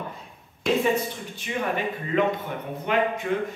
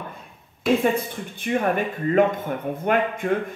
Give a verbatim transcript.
et cette structure avec l'empereur. On voit que